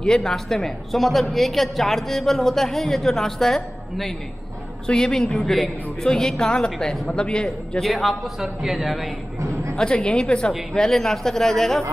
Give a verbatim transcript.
ये नाश्ते में। सो so, मतलब ये क्या चार्जेबल होता है ये जो नाश्ता है? नहीं नहीं, सो so, ये भी इंक्लूडेड है। सो so, ये कहाँ लगता है, मतलब ये जैसे ये आपको सर्व किया जाएगा यहीं पे? अच्छा, यहीं पे सब पहले नाश्ता कराया जाएगा।